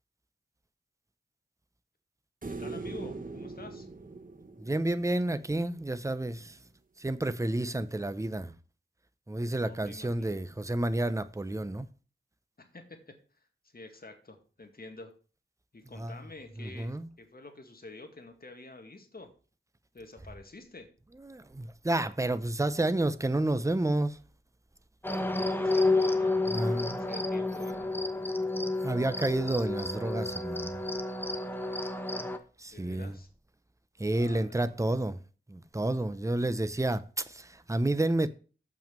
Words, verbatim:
¿Qué tal, amigo? ¿Cómo estás? Bien, bien, bien, aquí, ya sabes, siempre feliz ante la vida, como dice la No, me canción de imagino. José María Napoleón, ¿no? Sí, exacto, te entiendo. Y Ah, contame, ¿qué, ujú. qué fue lo que sucedió que no te había visto? ¿Te desapareciste? Ya, pero pues hace años que no nos vemos. Ah, sí, Ah, hacía tiempo, ¿eh? había caído en las drogas, hermano. ¿De Sí, veras? y le entra todo, todo. Yo les decía, a mí denme